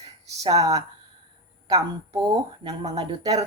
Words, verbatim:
sa kampo ng mga Duterte